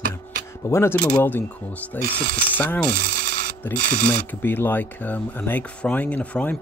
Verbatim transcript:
Yeah. But when I did my welding course, they said the sound that it should make would be like um, an egg frying in a frying pan.